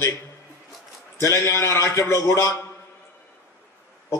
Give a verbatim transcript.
తెలంగాణ రాష్ట్రంలో కూడా